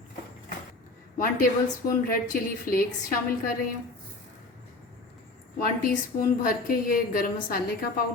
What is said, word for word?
One tablespoon red chilli flakes शामिल कर रही हूँ। वन टीस्पून भर के ये गरम मसाले का पाउडर